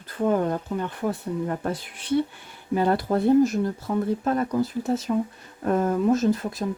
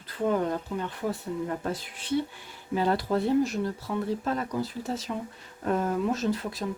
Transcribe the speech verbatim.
Toutefois, la première fois, ça ne lui a pas suffi. Mais à la troisième, je ne prendrai pas la consultation. Euh, moi, je ne fonctionne